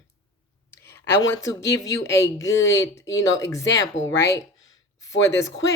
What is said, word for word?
I want to give you a good, you know, example, right, for this question.